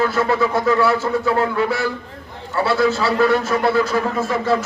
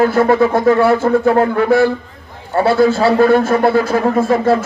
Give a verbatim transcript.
সম্পাদক খন্দকার আসিফুজ্জামান রুমেল, আমাদের সাংগঠনিক সম্পাদক শফিকুল ইসলাম খান।